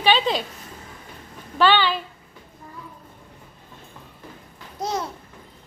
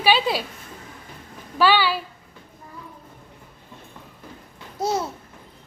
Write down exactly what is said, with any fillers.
काय ते बाय